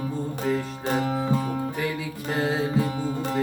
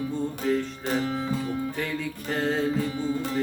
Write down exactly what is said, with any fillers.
bu beşler, çok tehlikeli bu beşler.